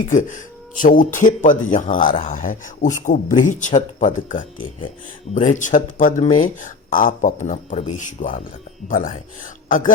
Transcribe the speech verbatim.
चौथे पद यहाँ आ रहा है उसको बृहच्छत पद कहते हैं। बृहच्छत पद में आप अपना प्रवेश द्वार बनाएं। अगर